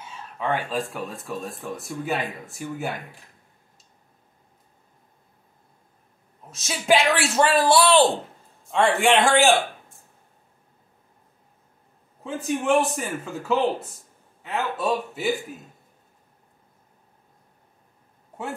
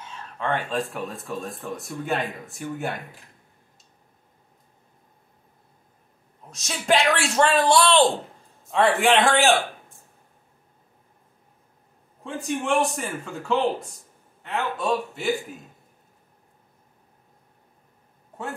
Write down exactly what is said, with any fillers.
All right, let's go, let's go, let's go. Let's see what we got here. Let's see what we got here. Oh, shit, battery's running low. All right, we got to hurry up. Quincy Wilson for the Colts, out of fifty.